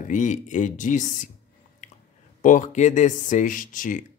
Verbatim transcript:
Vi e disse: por que desceste